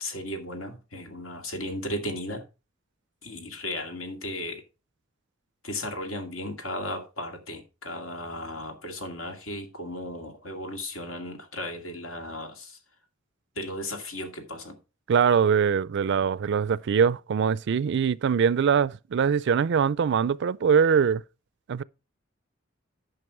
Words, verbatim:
serie buena, eh, una serie entretenida y realmente desarrollan bien cada parte, cada personaje y cómo evolucionan a través de las, de los desafíos que pasan. Claro, de, de, la- de los desafíos, como decís, y también de las, de las decisiones que van tomando para poder